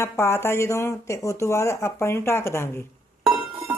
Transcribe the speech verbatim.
ਪਾਤਾ ਜਦੋਂ ਤੇ ਉਸ ਤੋਂ ਬਾਅਦ ਆਪਾਂ ਇਹਨੂੰ ਢੱਕ ਦਾਂਗੇ।